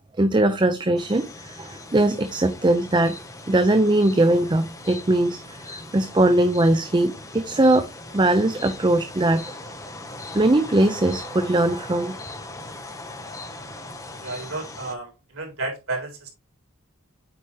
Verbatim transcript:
Instead of frustration, there's acceptance that doesn't mean giving up, it means responding wisely. It's a balanced approach that many places could learn from. Yeah, you know, um, you know that balance is